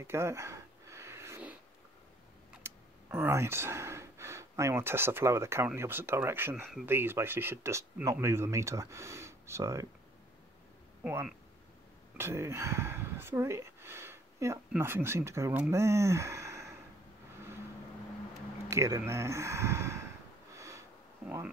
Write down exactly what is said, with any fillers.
There you go. Right. Now you want to test the flow of the current in the opposite direction. These basically should just not move the meter. So, one, two, three. Yeah, nothing seemed to go wrong there. Get in there. One,